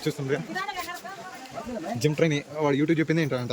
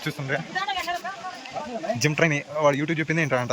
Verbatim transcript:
చూస్తుండ్రా gym train వాడు YouTube చెప్పింది ఏంటంట